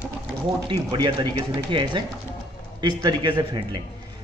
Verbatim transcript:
बहुत ही बढ़िया तरीके से देखिए ऐसे इस तरीके से फेंट लें।